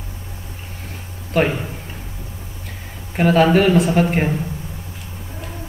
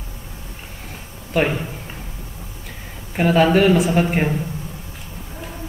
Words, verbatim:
طيب كانت عندنا المسافات كام؟